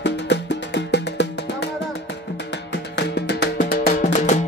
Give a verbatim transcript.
(no speech)